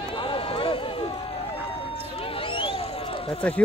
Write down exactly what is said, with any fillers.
That's a huge